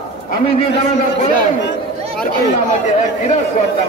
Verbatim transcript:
আমি যে জানাজা পড়লাম আল্লাহ আমাকে এক গিলাস